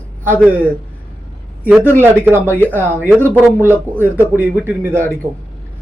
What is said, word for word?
அது எதிரில் அடிக்கிற மாதிரி எதிர்ப்புறம் உள்ள இருக்கக்கூடிய வீட்டின் மீது அடிக்கும்.